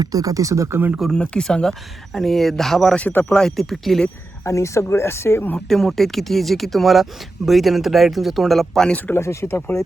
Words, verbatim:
वाटतोय का ते सुद्धा कमेंट करून नक्की सांगा. आणि दहा बारा सीताफळ आहेत ते पिकलेले आहेत आणि सगळे असे मोठे मोठे आहेत की ते जे की तुम्हाला बघितल्यानंतर डायरेक्ट तुमच्या तोंडाला पाणी सुटेल असे सीताफळ आहेत.